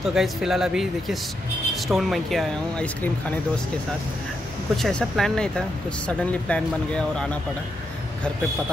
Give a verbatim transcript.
तो गाइस फ़िलहाल अभी देखिए स्टोन मंकी आया हूँ आइसक्रीम खाने दोस्त के साथ। कुछ ऐसा प्लान नहीं था, कुछ सडनली प्लान बन गया और आना पड़ा घर पे। पता